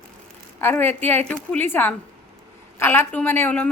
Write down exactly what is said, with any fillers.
আৰু এতিয়া এইটো খুলি চাম কালাৰটো মানে অলপমান